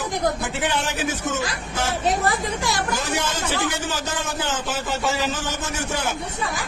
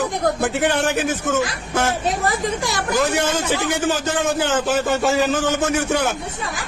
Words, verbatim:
మరి టికెట్ ఆరాకేం తీసుకురు రోజు కాదు చెట్టింగ్ అయితే మొత్తం పదిహేను రోజుల పని తిరుగుతున్నాడు.